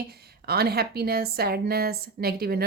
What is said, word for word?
अनहॅपीनेस, sadness, negative